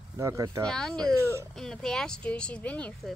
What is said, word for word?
Look at that. Found her in the pasture. She's been here for